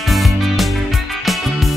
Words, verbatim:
(no speech)